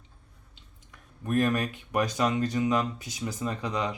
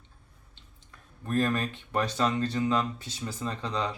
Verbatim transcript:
Bu yemek başlangıcından pişmesine kadar